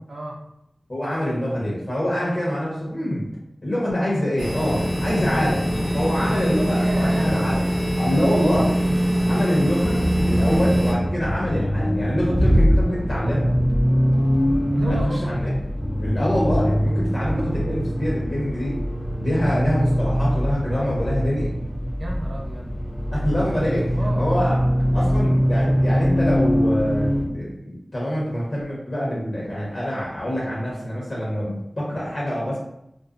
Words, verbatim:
آه. هو عمل اللغة ديّة، فهو قاعد كده مع نفسه إمم، اللغة دي عايزة إيه؟ آه، عايزة عالم، فهو عمل اللغة الأول عشان العالم. الله والله! عمل اللغة الأول وبعد كده عمل العالم، يعني اللغة التركي أنت ممكن تتعلمها. هتخش على النت. آه والله، ممكن تتعلم لغة الإلفز ديّة الHindi دي، ليها ليها مصطلحات ولها grammar ولها دنيا. يا نهار أبيض! لا أومال إيه؟ هو أصلًا يعني يعني أنت لو طالما أنت مهتم بقى بال يعني أنا هاقول لك عن نفسي، أنا مثلًا لمّا باقرأ حاجة أو بس